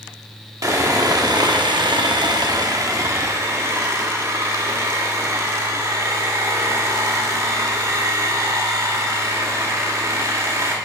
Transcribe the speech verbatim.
(no speech)